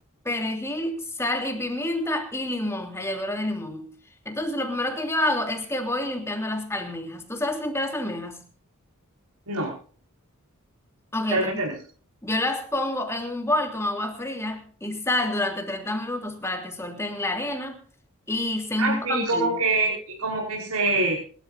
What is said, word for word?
perejil, sal y pimienta y limón, ralladura de limón. Entonces, lo primero que yo hago es que voy limpiando las almejas. ¿Tú sabes limpiar las almejas? No, Ok, realmente no. yo las pongo en un bol con agua fría y sal durante treinta minutos para que suelten la arena y se Ah, ok, y como enjuaguen. que, y como que se,